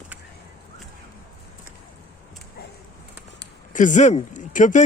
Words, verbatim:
Kızım, köpek